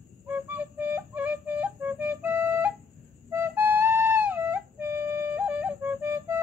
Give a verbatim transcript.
(no speech)